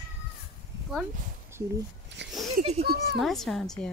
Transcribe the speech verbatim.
One. Cutie. It's nice around here.